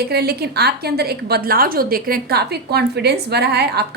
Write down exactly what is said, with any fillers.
देख रहे हैं, लेकिन आपके अंदर एक बदलाव जो देख रहे हैं, काफी कॉन्फिडेंस बढ़ा है, आपका